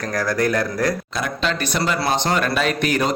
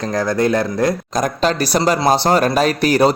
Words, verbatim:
விதையிலேருந்து. கரெக்டாக டிசம்பர் மாதம் ரெண்டாயிரத்தி இருபத்தி